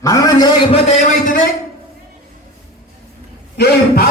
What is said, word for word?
మననం చేయకపోతే ఏమైతుంది?